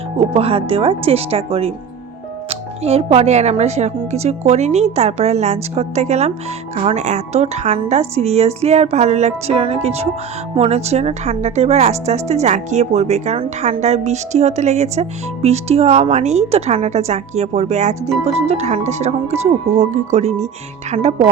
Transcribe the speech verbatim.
উপহার দেওয়ার চেষ্টা করি। এরপরে আর আমরা সেরকম কিছু করিনি। তারপরে লাঞ্চ করতে গেলাম, কারণ এত ঠান্ডা সিরিয়াসলি আর ভালো লাগছিল না কিছু। মনে হচ্ছে না ঠান্ডাটা এবার আস্তে আস্তে জাঁকিয়ে পড়বে, কারণ ঠান্ডায় বৃষ্টি হতে লেগেছে। বৃষ্টি হওয়া মানেই তো ঠান্ডাটা জাঁকিয়ে পড়বে। এতদিন পর্যন্ত ঠান্ডা সেরকম কিছু উপভোগই করিনি। ঠান্ডা